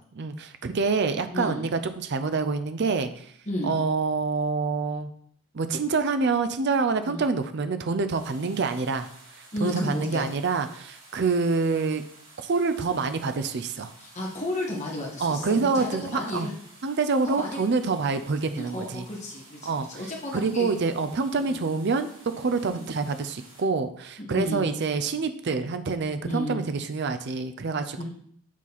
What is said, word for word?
음, 그게 약간 음, 언니가 조금 잘못 알고 있는 게, 음, 어, 뭐, 친절하며, 친절하거나 평점이 음, 높으면은 돈을 더 받는 게 아니라, 음, 돈을 더 받는 게 음. 아니라, 그, 콜을 더 많이 받을 수 있어. 아, 콜을 더 많이 받을 수 어, 있어. 그래서 그 화- 어, 일. 어, 상대적으로 많이, 돈을 더 많이 벌게 되는 어, 어, 거지. 그렇지, 그렇지, 어, 그렇지. 어쨌거나 그리고 그게, 이제 어, 평점이 좋으면 또 콜을 더 잘 받을 수 있고, 그래서 음, 이제 신입들한테는 그 평점이 되게 음, 중요하지. 그래가지고, 음.